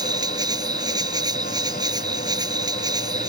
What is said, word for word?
(no speech)